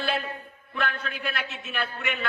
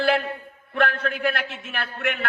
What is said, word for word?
বললেন কোরআন শরীফে নাকি দিনাজপুরের